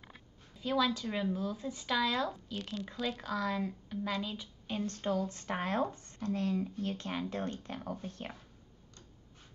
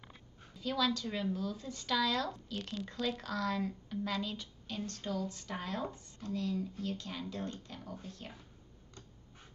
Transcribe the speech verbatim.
If you want to remove a style, you can click on Manage Installed Styles, and then you can delete them over here.